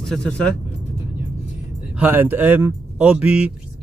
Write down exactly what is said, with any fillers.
C C C, H and M, Obi,